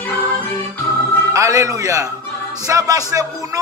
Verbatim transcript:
Alléluia. Ça va c'est pour nous.